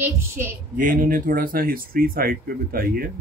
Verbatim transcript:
एक शेर। ये इन्होंने थोड़ा सा हिस्ट्री साइड पे बताई है।